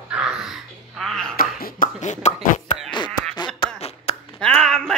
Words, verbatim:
Ah, my